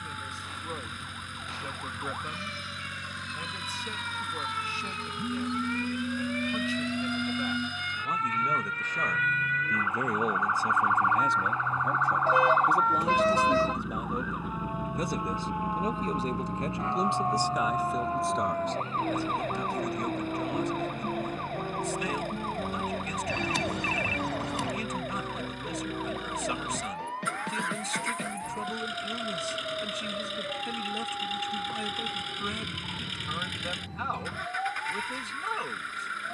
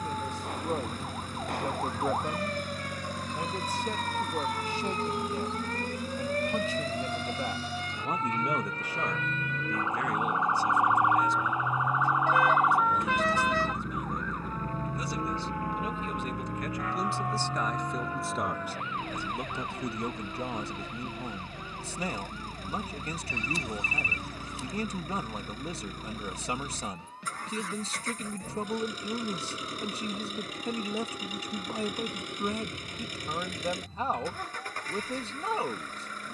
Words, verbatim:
Road. Shut the Griffin, and it's set to work shaking him and punching him in the back. I want you to know that the shark, being very old and suffering from asthma, heart trouble, is obliged to sleep with his mouth open. Because of this, Pinocchio was able to catch a glimpse of the sky filled with stars as he looked up through the open jaws of his new one. The snail, much against her usual habit, began to run like a lizard under a summer sun. She has been stricken with trouble and illness, and she has the penny left with which to buy a bite of bread. He turned them out with his nose.